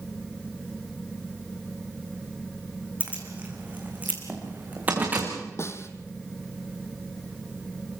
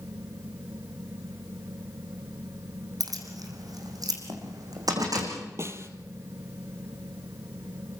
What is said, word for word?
(no speech)